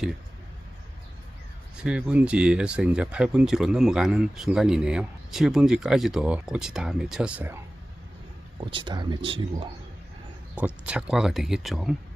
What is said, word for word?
칠 분지에서 이제 팔 분지로 넘어가는 순간이네요. 칠 분지까지도 꽃이 다 맺혔어요. 꽃이 다 맺히고 곧 착과가 되겠죠.